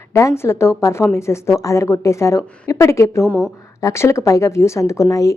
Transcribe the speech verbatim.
డాన్స్లతో పర్ఫార్మెన్సెస్తో అదరగొట్టేశారు. ఇప్పటికే ప్రోమో లక్షలకు పైగా వ్యూస్ అందుకున్నాయి.